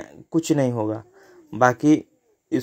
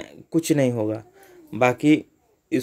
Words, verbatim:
कुछ नहीं होगा। बाकी